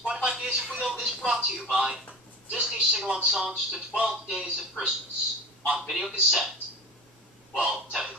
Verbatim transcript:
twenty-five Days of Wheel is brought to you by Disney sing-along songs to twelve Days of Christmas on video cassette. Well, technically